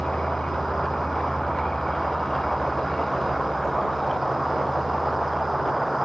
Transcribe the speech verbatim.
(no speech)